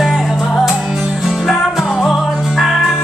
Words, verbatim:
(no speech)